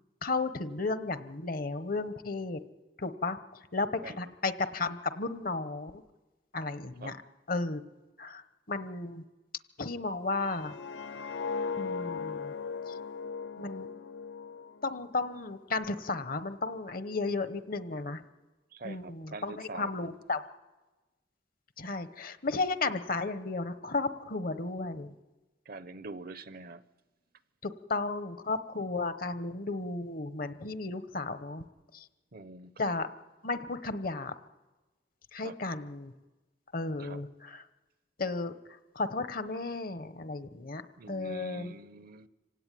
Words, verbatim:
เข้าถึงเรื่องอย่างนี้แล้วเรื่องเพศถูกปะแล้วไปกระทำไปกระทำกับรุ่นน้องอะไรอย่างเงี้ยเออมันพี่มองว่าอืมมันต้องต้องการศึกษามันต้องไอ้นี่เยอะๆนิดนึงอะนะใช่ครับต้องได้ความรู้แต่ใช่ไม่ใช่แค่การศึกษาอย่างเดียวนะครอบครัวด้วยการเลี้ยงดูด้วยใช่ไหมครับถูกต้องครอบครัวการเลี้ยงดูเหมือนที่มีลูกสาวเนาะจะไม่พูดคำหยาบให้กันเออเจอขอโทษค่ะแม่อะไรอย่างเงี้ยเออ